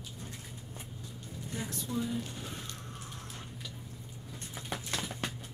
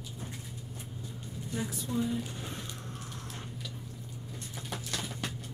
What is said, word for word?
Next one.